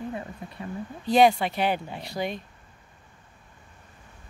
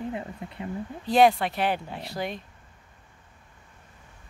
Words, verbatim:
That was a camera. Yes, I can actually.